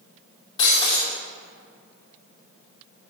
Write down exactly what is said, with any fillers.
(no speech)